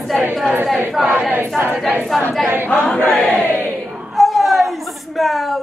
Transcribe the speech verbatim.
Thursday, Thursday, Friday, Saturday, Sunday, hungry! I smell